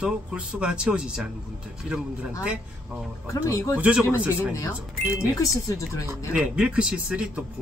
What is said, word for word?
또 골수가 채워지지 않는 분들, 이런 분들한테 아, 어, 그러면 이거 보조적으로 쓸 수가 있는 거죠. 밀크 시슬도 들어있네요. 네, 밀크 시슬이 또